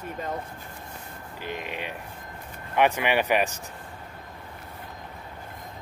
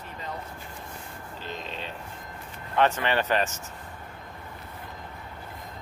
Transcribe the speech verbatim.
Seatbelt. Yeah. That's a manifest.